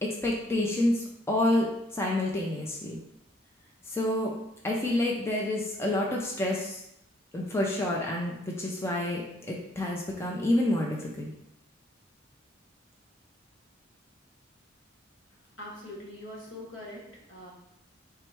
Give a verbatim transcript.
expectations all simultaneously. So I feel like there is a lot of stress for sure, and which is why it has become even more difficult. Absolutely, you are so correct. Uh,